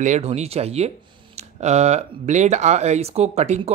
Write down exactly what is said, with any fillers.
Blade होनी चाहिए। Blade इसको कटिंग को